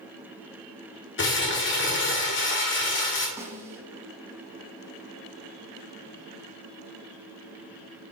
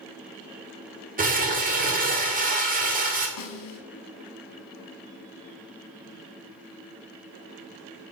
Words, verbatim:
(no speech)